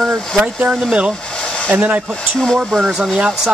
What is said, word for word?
burner right there in the middle, and then I put two more burners on the outside.